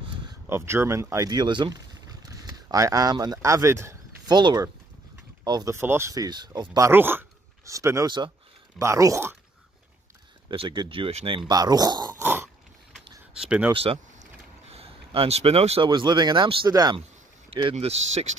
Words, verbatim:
of German idealism. I am an avid follower of the philosophies of Baruch Spinoza. Baruch. There's a good Jewish name, Baruch Spinoza. And Spinoza was living in Amsterdam in the sixties.